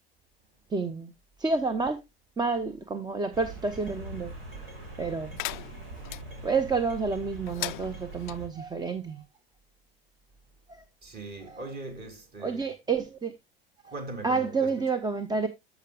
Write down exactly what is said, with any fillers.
Sí, sí, o sea, mal, mal, como la peor situación del mundo, pero pues es que volvemos a lo mismo, ¿no? Todos lo tomamos diferente. Sí, oye, este, Oye, este, cuéntame, ah, cuéntame, te también te escucho. iba a comentar